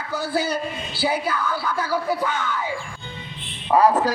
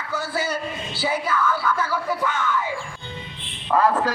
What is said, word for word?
করেছে সেইকে হালখাতা করতে চায়। আজকে